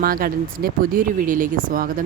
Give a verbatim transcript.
മാ ഗാർഡൻസിൻ്റെ പുതിയൊരു വീഡിയോയിലേക്ക് സ്വാഗതം.